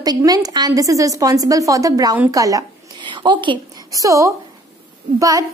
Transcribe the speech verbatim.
pigment and this is responsible for the brown color. Okay, so but